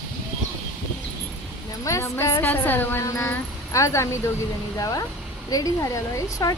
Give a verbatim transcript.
नमस्कार सर्वांना. आज आम्ही दोघी जणी जावा रेडी झालेलो आहे शॉर्ट